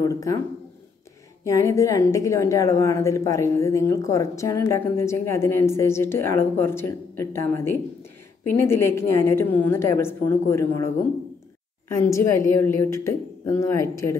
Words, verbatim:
കൊടുക്കാം. ഞാനിത് രണ്ട് കിലോൻ്റെ അളവാണ് ഇതിൽ പറയുന്നത്. നിങ്ങൾ കുറച്ചാണ് ഉണ്ടാക്കുന്നത് വെച്ചെങ്കിൽ അതിനനുസരിച്ചിട്ട് അളവ് കുറച്ച് ഇട്ടാൽ മതി. പിന്നെ ഇതിലേക്ക് ഞാനൊരു മൂന്ന് ടേബിൾ സ്പൂൺ കുരുമുളകും അഞ്ച് വലിയ ഉള്ളി ഇട്ടിട്ട് ഇതൊന്ന് വഴറ്റിയെടുക്കാം.